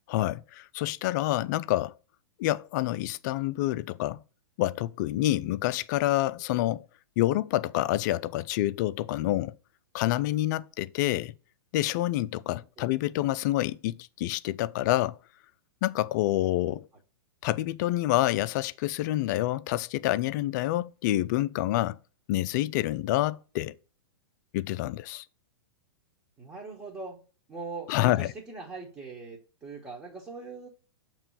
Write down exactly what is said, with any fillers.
はい。そしたら、なんか、いや、あの、イスタンブールとかは特に昔からそのヨーロッパとかアジアとか中東とかの要になってて、で、商人とか旅人がすごい行き来してたから、なんかこう、旅人には優しくするんだよ、助けてあげるんだよっていう文化が根付いてるんだって言ってたんです。なるほど。もう歴史はい。的な背景というか、なんかそういう